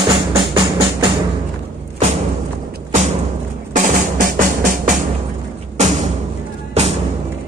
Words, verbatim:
(no speech)